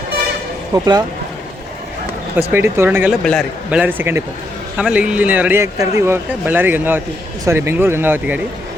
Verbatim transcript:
Koppal, Hosapete, Toranagallu, Ballari Ballari second depot. ಆಮೇಲೆ ಇಲ್ಲಿ ready ಆಗ್ತಾ ಇರೋದು ಇವಾಗ ಬಳ್ಳಾರಿ ಗಂಗಾವತಿ ಸಾರಿ ಬೆಂಗಳೂರು ಗಂಗಾವತಿ ಗಾಡಿ.